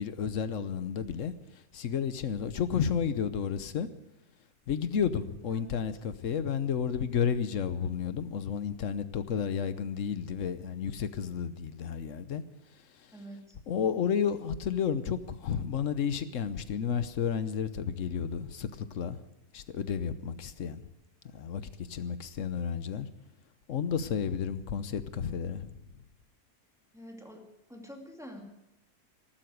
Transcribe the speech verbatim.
bir özel alanında bile sigara içemiyordu. Çok hoşuma gidiyordu orası. Ve gidiyordum o internet kafeye. Ben de orada bir görev icabı bulunuyordum. O zaman internette o kadar yaygın değildi ve yani yüksek hızlı değildi her yerde. Evet. O orayı hatırlıyorum. Çok bana değişik gelmişti. Üniversite öğrencileri tabii geliyordu sıklıkla. İşte ödev yapmak isteyen, vakit geçirmek isteyen öğrenciler. Onu da sayabilirim konsept kafelere. Evet, o, o çok güzel.